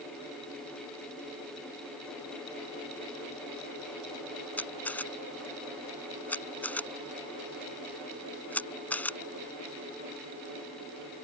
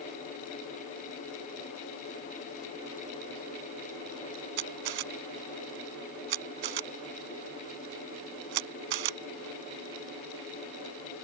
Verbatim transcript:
(no speech)